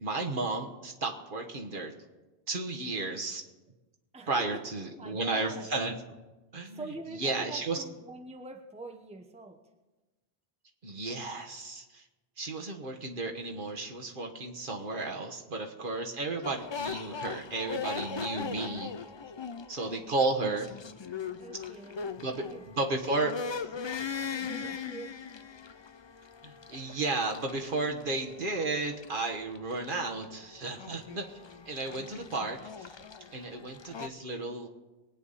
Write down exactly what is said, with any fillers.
My mom stopped working there two years prior to My when I gosh. arrived. So you remember Yeah, that she was from when you were four years old? Yes. She wasn't working there anymore, she was working somewhere else, but of course, everybody knew her, everybody knew me, so they call her. Excuse But be you. but before Excuse you. Excuse you. Yeah, but before they did, I ran out. Oh, And I went to the park, oh. and I went to this little